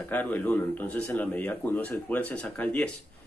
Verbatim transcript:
sacar o el uno. Entonces en la medida que uno se esfuerce saca el diez.